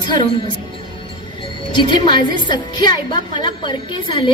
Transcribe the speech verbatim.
हरवून बसले. जिथे माझे सख्खे आईबाप मला परके झाले